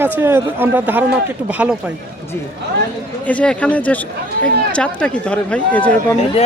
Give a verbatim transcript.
কাছে আমরা ধারণাটা একটু ভালো পাই। জি, এই যে এখানে যে জাতটা কি ধরে ভাই, এই যে